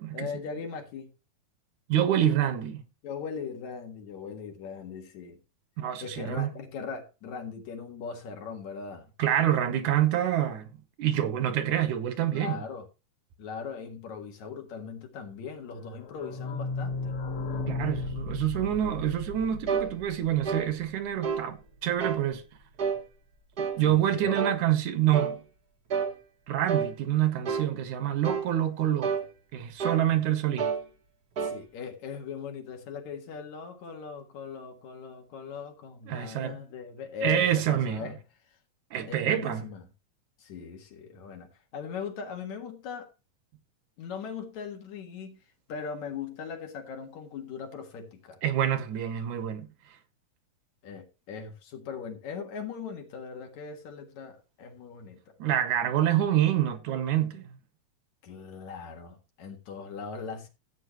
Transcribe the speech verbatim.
Porque Eh, sí. Yagi Maki. Jowell y Randy. Yo huele y Randy, yo huele y Randy, sí. No, eso Es sí que, Ra- era. es que Ra- Randy tiene un vocerrón, ¿verdad? Claro, Randy canta. Y Jowell, no te creas, Jowell también. Claro, claro, e improvisa brutalmente también. Los dos improvisan bastante. Claro, esos, esos son unos, esos son unos tipos que tú puedes decir, bueno, ese, ese género está chévere por eso. Sí, Jowell sí, tiene una o- canción, no, Randy tiene una canción que se llama Loco, Loco, Loco, que es solamente el solista. sí, es, es bien bonito. Esa es la que dice loco, loco, loco, loco, loco, Esa, ganas de ver. Esa esa canción es, misma. Es es Pepa. buenísima. Sí, sí, es buena. A mí me gusta, a mí me gusta, no me gusta el reggae, pero me gusta la que sacaron con Cultura Profética. Es buena también, es muy buena. Eh, es súper buena. Es, es muy bonita, de verdad que esa letra es muy bonita. La Gárgola es un himno actualmente. Claro, en todos lados las